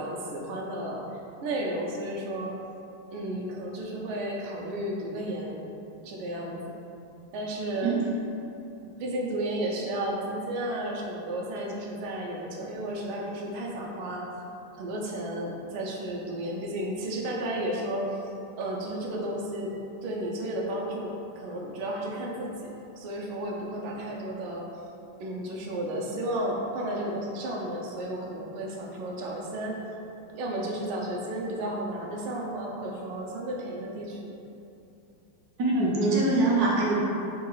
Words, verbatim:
较喜欢的内容，所以说，嗯，可能就是会考虑读个研这个样子。但是，嗯。毕竟读研也需要资金啊什么的，我现在就是在研究，因为我实在不是太想花很多钱再去读研，毕竟其实大家也说，嗯，就是这个东西对你就业的帮助，可能主要还是看自己，所以说我也不会把太多的，嗯，就是我的希望放在这个东西上面，所以我可能会想说找一些，要么就是奖学金比较好拿的项目啊，或者说相对便宜的地区。嗯，你这个想法很